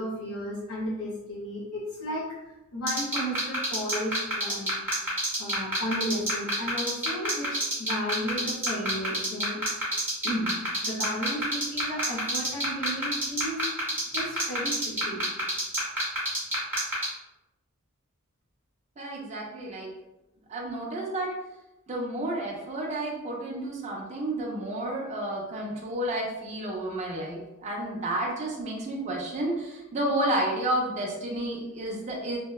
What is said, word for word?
of years and the destiny. It's like one pencil polished um, uh, on the lesson, and also it's valued the failure. Then the balance between the effort and meaning is just very tricky. Yeah, exactly. Like I've noticed that the more effort I put into something, the more uh, control I feel over my life, and that just makes me question the whole idea of destiny. Is the